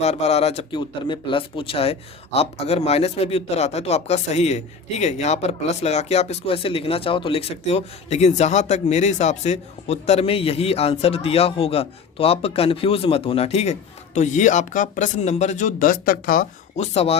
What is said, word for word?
बार बार आ रहा है, जबकि उत्तर में प्लस पूछा है। आप अगर माइनस में भी उत्तर आता है तो आपका सही है, ठीक है। यहाँ पर प्लस लगा के आप इसको ऐसे लिखना चाहो तो लिख सकते हो, लेकिन जहाँ तक मेरे हिसाब से उत्तर में यही आंसर दिया होगा, तो आप कन्फ्यूज़ मत होना, ठीक है। तो ये आपका प्रश्न नंबर जो दस तक था उस सवाल